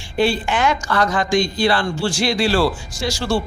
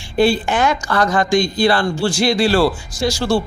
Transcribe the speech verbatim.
এই এক আঘাতেই ইরান বুঝিয়ে দিল সে শুধু